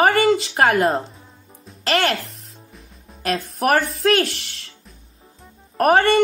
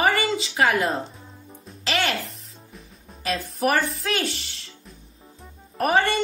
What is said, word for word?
Orange color. F. F for fish. Orange